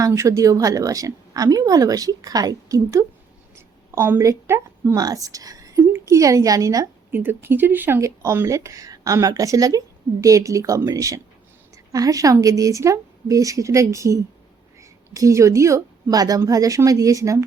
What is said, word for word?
মাংস দিয়েও ভালোবাসেন, আমিও ভালোবাসি, খাই, কিন্তু অমলেটটা মাস্ট। কি জানি জানি না কিন্তু খিচুড়ির সঙ্গে অমলেট আমার কাছে লাগে ডেডলি কম্বিনেশন। আর সঙ্গে দিয়েছিলাম বেশ কিছুটা ঘি। ঘি যদিও বাদাম ভাজার সময় দিয়েছিলাম,